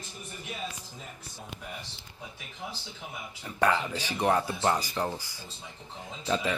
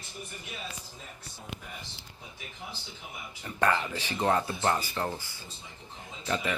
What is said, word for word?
Exclusive guest next on Best, but they constantly come out to. And pow, there she go out the box, fellas. Got that